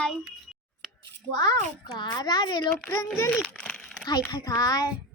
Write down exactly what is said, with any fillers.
वाव, car আর এলোপ্রাঞ্জলি খাই খাই খাই